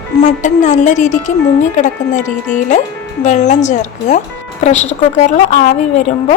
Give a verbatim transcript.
Mutton നല്ല രീതിക്ക് മുങ്ങിക്കിടക്കുന്ന രീതിയിൽ വെള്ളം ചേർക്കുക. പ്രഷർ കുക്കറിൽ ആവി വരുമ്പോൾ